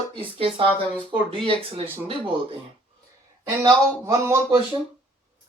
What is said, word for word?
इसके साथ हम इसको डी एक्सेलरेशन भी बोलते हैं। And now one more question,